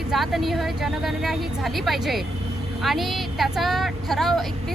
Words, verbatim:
जातनिहाय जनगणना ही झाली पाहिजे आणि त्याचा ठराव एकतीस